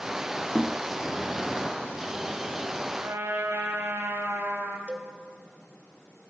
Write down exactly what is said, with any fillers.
(no speech)